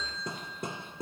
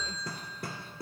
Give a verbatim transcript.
(no speech)